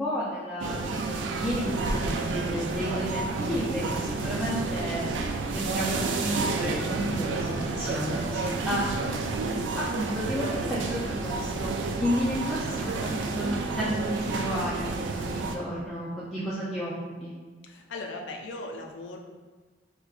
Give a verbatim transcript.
un po' nella dinamica delle antiche, sicuramente appunto devo pensare in diventarsi soprattutto nel tempo di trovare ogni giorno, di cosa ti occupi? Allora, vabbè, io lavoro